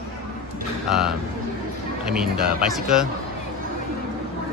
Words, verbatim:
um, I mean the bicycle